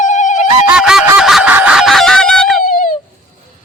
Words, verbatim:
(no speech)